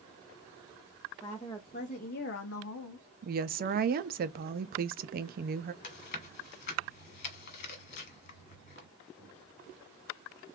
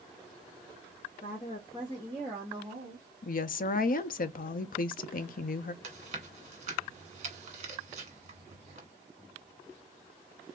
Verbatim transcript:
Rather a pleasant year on the whole. Yes, sir, I am, said Polly, pleased to think he knew her.